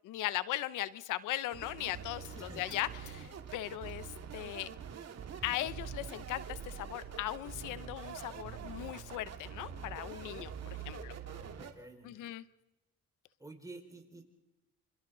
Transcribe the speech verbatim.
ni al abuelo, ni al bisabuelo, ¿no? Ni a todos los de allá, pero este, a ellos les encanta este sabor, aún siendo un sabor muy fuerte, ¿no? Para un niño, por ejemplo. Okey. Ujú. Oye, y y